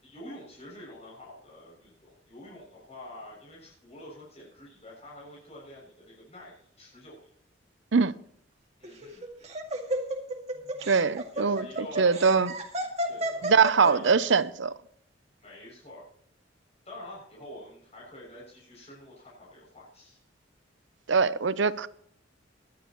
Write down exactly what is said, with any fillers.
游泳其实是一种很好的运动。游泳的话，因为除了说减脂以外，它还会锻炼你的这个耐力、持久力。嗯。对，我就觉得比较好的选择。没错。当然了，以后我们还可以再继续深入探讨这个话题。对，我觉得可。